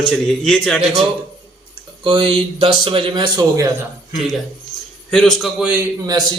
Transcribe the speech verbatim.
चलिए ये चैट देखो, कोई दस बजे मैं सो गया था, ठीक है, फिर उसका कोई मैसेज